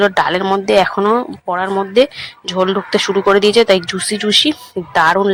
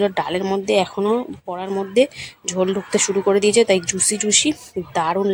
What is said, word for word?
ডালের মধ্যে এখনো বড়ার মধ্যে ঝোল ঢুকতে শুরু করে দিয়েছে, তাই জুসি জুসি দারুণ